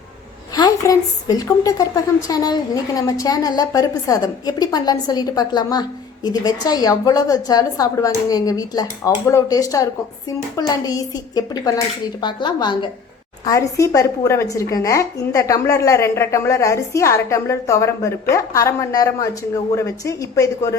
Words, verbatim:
Hi friends, welcome to Karpagam channel. இன்றைக்கி நம்ம சேனலில் பருப்பு சாதம் எப்படி பண்ணலான்னு சொல்லிட்டு பார்க்கலாமா? இது வச்சா எவ்வளோ வச்சாலும் சாப்பிடுவாங்கங்க எங்கள் வீட்டில். அவ்வளோ டேஸ்ட்டாக இருக்கும். Simple and easy. எப்படி பண்ணலான்னு சொல்லிட்டு பார்க்கலாம் வாங்க. அரிசி பருப்பு ஊற வச்சுருக்கேங்க. இந்த டம்ளரில் ரெண்டரை டம்ளர் அரிசி, அரை டம்ளர் துவரம் பருப்பு அரை மணி நேரமாக வச்சுங்க ஊற வச்சு. இப்போ இதுக்கு ஒரு